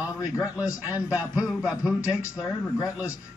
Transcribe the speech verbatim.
Regretless and Bapu. Bapu takes third. Regretless